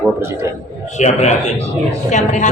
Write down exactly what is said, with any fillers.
Bapak Presiden. Siap prihatin. Siap prihatin.